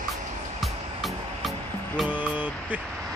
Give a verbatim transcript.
Grabe.